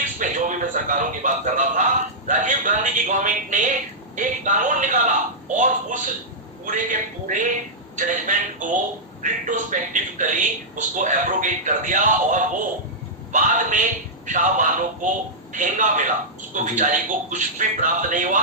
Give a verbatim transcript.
में जो भी मैं सरकारों की बात कर रहा था, राजीव गांधी की गवर्नमेंट ने एक कानून निकाला और उस पूरे के पूरे जजमेंट को रिट्रोस्पेक्टिवली उसको एब्रोगेट कर दिया और वो बाद में शाहबानों को ठेंगा मिला, उसको बेचारी को कुछ भी प्राप्त नहीं हुआ।